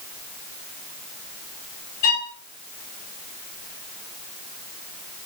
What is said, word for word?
(no speech)